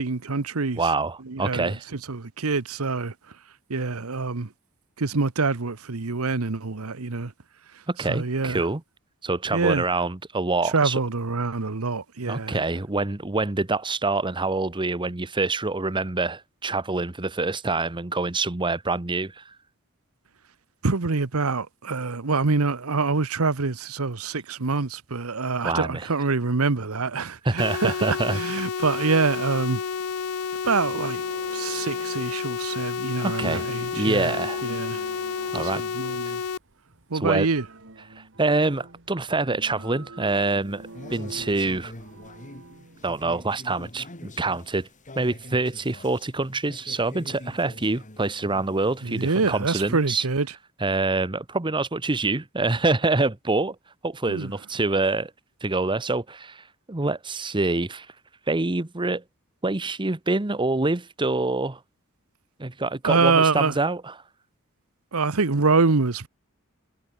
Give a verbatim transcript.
countries. Wow. Okay. Know, since I was a kid. So, yeah, um, because my dad worked for the U N and all that, you know. Okay, so, yeah. Cool. So traveling yeah. around a lot. Traveled so... around a lot, yeah. Okay. When when did that start and how old were you when you first sort of remember traveling for the first time and going somewhere brand new? Probably about, uh, well, I mean, I, I was traveling since I was six months, but uh, wow. I, don't, I can't really remember that. But yeah, um, about like six-ish or seven, you know, okay. Age, yeah. Yeah. All right. So, what so about where, you? Um, I've done a fair bit of travelling. Um, been to, I don't know, last time I just counted, maybe thirty, forty countries. So I've been to a fair few places around the world, a few different yeah, continents. That's pretty good. Um, probably not as much as you, but hopefully there's enough to uh, to go there. So let's see, favourite place you've been or lived, or have you got got uh, one that stands out? I think Rome was